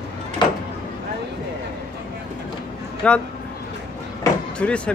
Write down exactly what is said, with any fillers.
야, 둘이 세